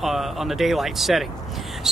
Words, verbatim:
uh, on the daylight setting.